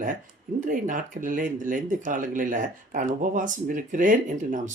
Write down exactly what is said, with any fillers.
இன்றைய நாட்களில் இந்த லெந்து காலங்களில் நான் உபவாசம் இருக்கிறேன் என்று நாம்